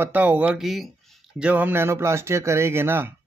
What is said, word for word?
पता होगा कि जब हम नैनोप्लास्टियाँ करेंगे ना